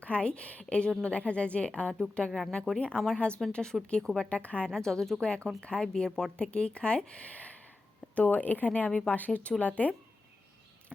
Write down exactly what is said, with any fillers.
খাই, এই জন্য দেখা যায় যে টুকটাক রান্না করি। আমার হাজব্যান্ডটা শুটকি খুব একটা খায় না, যতটুকু এখন খায় বিয়ের পর থেকেই খায়। তো এখানে আমি পাশের চুলাতে